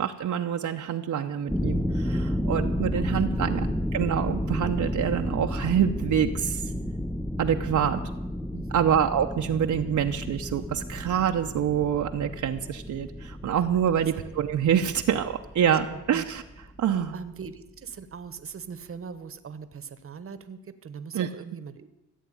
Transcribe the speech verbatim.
macht immer nur seinen Handlanger mit ihm. Und nur den Handlanger, genau, behandelt er dann auch halbwegs adäquat, aber auch nicht unbedingt menschlich, so was grade so an der Grenze steht. Und auch nur, weil die Person ihm hilft, ja. Ja. Ah. Ähm, wie wie sieht es denn aus? Ist es 'ne Firma, wo es auch 'ne Personalleitung gibt und da muss ja auch Hm. irgendjemand